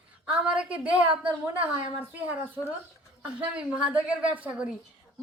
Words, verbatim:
আমারে কি দেহে আপনার মনে হয় আমার চেহারা স্বরূপ আমি মাদকের ব্যবসা করি?